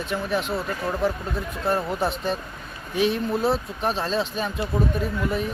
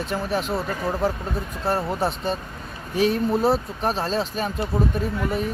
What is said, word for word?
त्याच्यामध्ये असं होतं थोडंफार कुठंतरी चुका होत असतात. तेही मुलं चुका झाल्या असल्या आमच्याकडून तरी मुलं ही